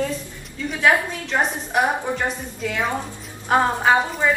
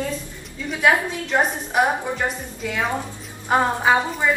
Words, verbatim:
You could definitely dress this up or dress this down. Um, I would wear